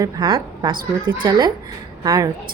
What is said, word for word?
ভাত বাসমতি চালের আর হচ্ছে